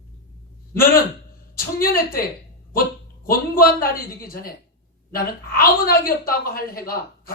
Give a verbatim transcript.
너는 청년의 때 곧 곤고한 날이 이르기 전에 나는 아무 낙이 없다고 할 해가